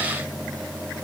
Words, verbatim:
(no speech)